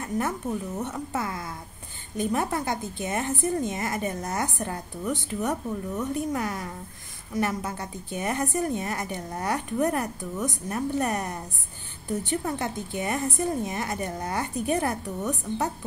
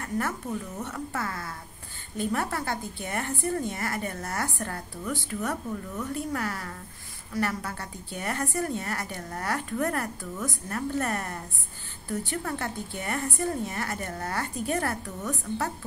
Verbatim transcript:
enam puluh empat. lima pangkat tiga hasilnya adalah seratus dua puluh lima. enam pangkat tiga hasilnya adalah dua ratus enam belas. tujuh pangkat tiga hasilnya adalah tiga ratus empat puluh.